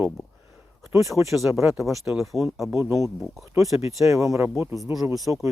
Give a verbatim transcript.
Хтось хоче забрати ваш телефон або ноутбук. Хтось обіцяє вам роботу з дуже високою